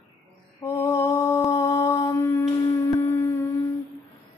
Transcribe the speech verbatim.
ॐ